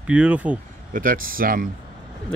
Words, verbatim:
Beautiful. But that's um